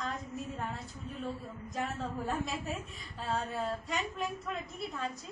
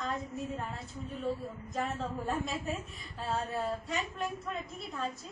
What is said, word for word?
आज नींद राणा छू जो लोग जाना होला मैं थे और फैन फ्लैंग थोड़ा ठीक ही ठाक छे।